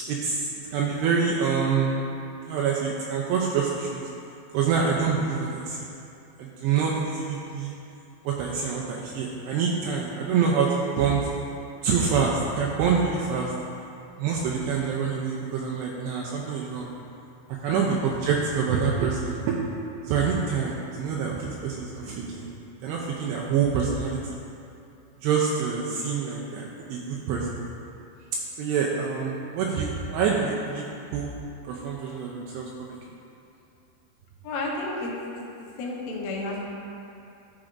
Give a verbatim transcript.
It's can be very um how will I say it, it can cause trust issues. Because now I don't believe what I see. I do not easily believe what I see and what I hear. I need time. I don't know how to bond too fast. If I bond really fast, most of the time I run away because I'm like, nah, something is wrong. I cannot be objective about that person. So I need time to know that okay, this person is not faking. They're not faking their whole personality just to seem like they're a good person. So yeah, um, what do you, why do you people perform versions of themselves publicly? Well, I think it's the same thing that you have